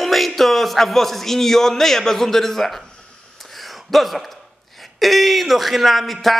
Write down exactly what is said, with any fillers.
meint das, auf was ist in Jonne, eine besondere Sache. Das sagt, ich noch in